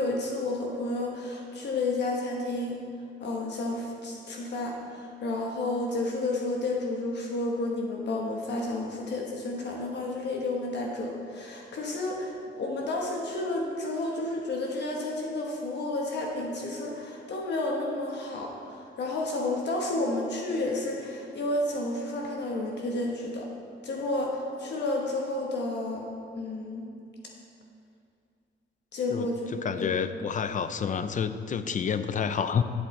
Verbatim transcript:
有一次我和朋友去了一家餐厅，嗯，想吃饭，然后结束的时候店主就说，如果你们帮我们发小红书帖子宣传的话，就可以给我们打折。可是我们当时去了之后，就是觉得这家餐厅的服务和菜品其实都没有那么好。然后小红当时我们去也是因为小红书上看到有人推荐去的，结果去了之后的，嗯，结果就就感觉不太好是吗？就就体验不太好。